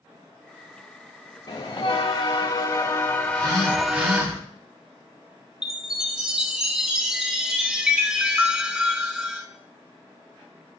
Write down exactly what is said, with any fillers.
(no speech)